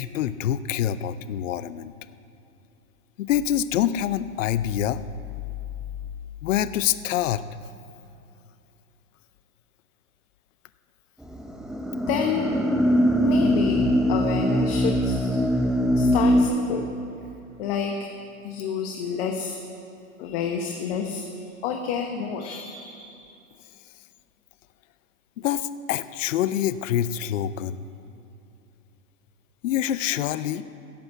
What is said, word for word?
people do care about environment. They just don't have an idea where to start. Then maybe awareness should start simple, like use less, waste less, or care more. That's actually a great slogan. You should surely